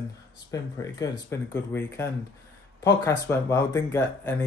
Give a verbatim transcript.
It's been pretty good. It's been a good weekend. Podcast went well. Didn't get any